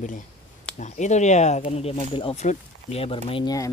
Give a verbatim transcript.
Nah itu dia karena dia mobil off-road, dia bermainnya